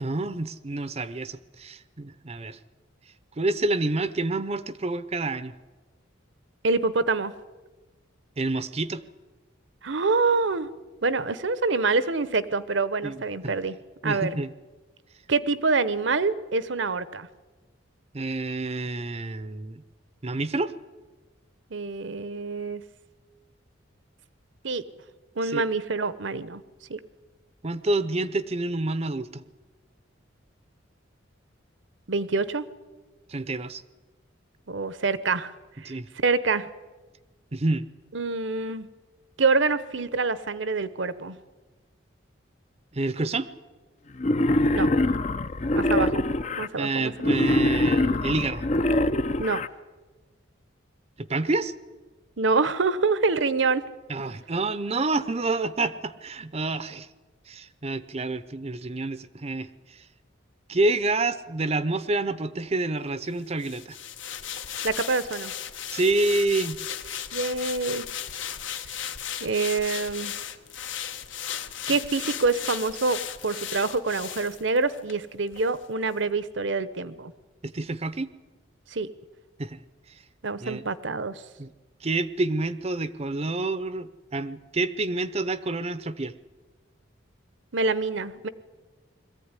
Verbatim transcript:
No, no sabía eso. A ver. ¿Cuál es el animal que más muertes provoca cada año? El hipopótamo. El mosquito. ¡Ah! Bueno, eso no es un animal, es un insecto, pero bueno, está bien, perdí. A ver. ¿Qué tipo de animal es una orca? Eh, ¿mamífero? Es... Sí, un Sí. mamífero marino, sí. ¿Cuántos dientes tiene un humano adulto? ¿Veintiocho? Treinta y dos. O cerca, Sí. cerca. Mm, ¿qué órgano filtra la sangre del cuerpo? ¿El corazón? No, más abajo, más abajo, Eh, más abajo. eh, el hígado. No, ¿El páncreas? no, el riñón. Ay, oh, no, no. Ay, ah, claro, el, el riñón es... eh. ¿Qué gas de la atmósfera nos protege de la radiación ultravioleta? La capa de ozono. Sí. Yay. Em, ¿qué físico es famoso por su trabajo con agujeros negros y escribió una breve historia del tiempo? ¿Stephen Hawking? Sí, vamos Eh, empatados. ¿qué pigmento de color... am, ¿qué pigmento da color a nuestra piel? Melamina. me-